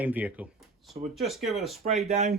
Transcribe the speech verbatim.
vehicle. So we'll just give it a spray down